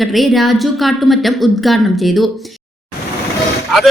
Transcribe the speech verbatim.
Secretary Raju കാട്ടുമറ്റം ഉദ്ഘാടനം ചെയ്തു.